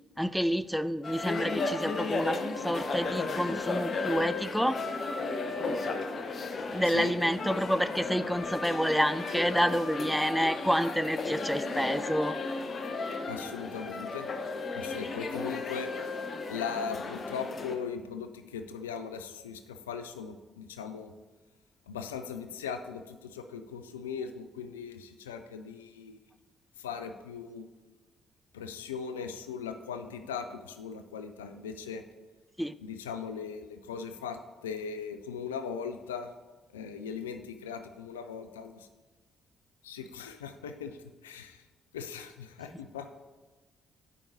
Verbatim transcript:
Anche lì cioè, mi sembra che ci sia proprio una sorta di consumo più etico dell'alimento, proprio perché sei consapevole anche da dove viene, quanta energia ci hai speso. Assolutamente, assolutamente. Comunque la, purtroppo i prodotti che troviamo adesso sugli scaffali sono, diciamo, abbastanza viziati da tutto ciò che è il consumismo, quindi si cerca di fare più pressione sulla quantità che sulla qualità, invece sì. diciamo le, le cose fatte come una volta, eh, gli alimenti creati come una volta, sicuramente questa è